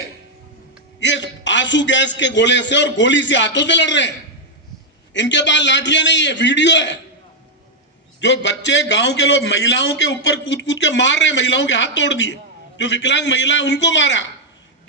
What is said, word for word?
ये आंसू गैस के गोले से और गोली से हाथों से लड़ रहे हैं। इनके पास लाठियां नहीं है, वीडियो है। जो बच्चे गांव के लोग महिलाओं के ऊपर कूद कूद के मार रहे हैं, महिलाओं के हाथ तोड़ दिए, जो विकलांग महिला है उनको मारा।